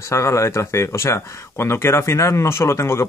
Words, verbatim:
salga la letra C. O sea, cuando quiera afinar no solo tengo que